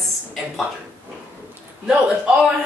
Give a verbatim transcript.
and puncher. No, that's all I have.